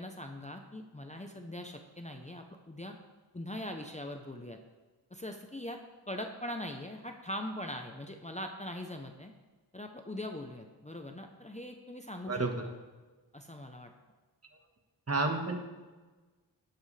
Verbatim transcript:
त्यांना सांगा, की मला हे सध्या शक्य नाहीये. आपण उद्या पुन्हा या विषयावर बोलूयात. असं असतं, की यात कडकपणा नाहीये, हा ठामपणा आहे. म्हणजे मला आत्ता नाही जमत आहे, तर आपण उद्या बोलूयात. बरोबर ना? तर हे एक तुम्ही सांगू शकता, बरोबर. असं मला वाटतं. ठाम पण